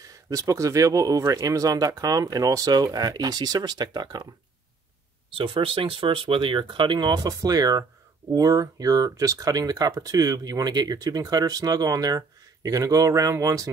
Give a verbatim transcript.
This book is available over at Amazon dot com and also at A C Service Tech dot com. So first things first, whether you're cutting off a flare or you're just cutting the copper tube, you want to get your tubing cutter snug on there. You're going to go around once and